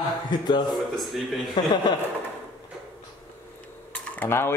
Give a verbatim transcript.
It does. So with the sleeping. And now